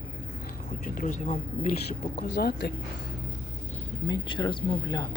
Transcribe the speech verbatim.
Хочу, друзі, вам більше показати, менше розмовляти.